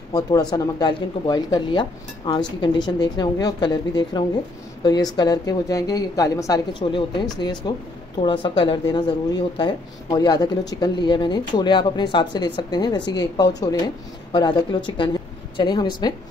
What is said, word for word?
और थोड़ा सा नमक डाल के इनको बॉईल कर लिया। आप इसकी कंडीशन देख रहे होंगे और कलर भी देख रहे होंगे। तो ये इस कलर के हो जाएंगे। ये काले मसाले के छोले होते हैं, इसलिए इसको थोड़ा सा कलर देना ज़रूरी होता है। और ये आधा किलो चिकन लिया है मैंने। छोले आप अपने हिसाब से ले सकते हैं, वैसे ये एक पाव छोले हैं और आधा किलो चिकन है। चलिए हम इसमें